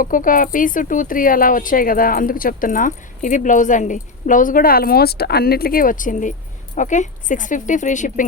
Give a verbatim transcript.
ఒక్కొక్క పీసు two three అలా వచ్చాయి కదా, అందుకు చెప్తున్నా. ఇది బ్లౌజ్ అండి. బ్లౌజ్ కూడా ఆల్మోస్ట్ అన్నిటికీ వచ్చింది. Okay, six fifty free shipping.